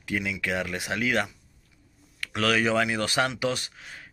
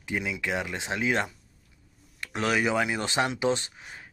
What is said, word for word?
tienen que darle salida. Lo de Giovanni Dos Santos,